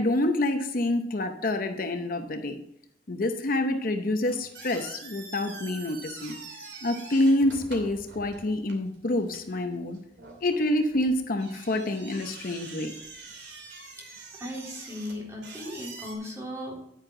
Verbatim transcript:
I don't like seeing clutter at the end of the day. This habit reduces stress without me noticing. A clean space quietly improves my mood. It really feels comforting in a strange way. I see. I think it also